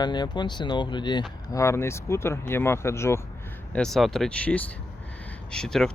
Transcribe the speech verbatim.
Японці, на огляді гарний скутер Yamaha Jog ес а тридцять шість з чотирьох